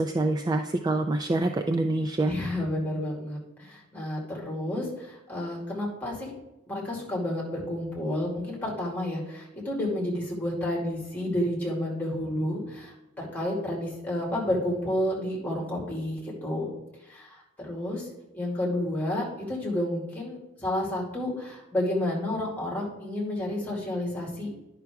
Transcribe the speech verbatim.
Sosialisasi kalau masyarakat Indonesia. Iya, bener banget. Nah terus, eee, kenapa sih mereka suka banget berkumpul? Mungkin pertama ya, itu udah menjadi sebuah tradisi dari zaman dahulu, terkait tradis eee, apa, berkumpul di warung kopi gitu. Terus yang kedua, itu juga mungkin salah satu bagaimana orang-orang ingin mencari sosialisasi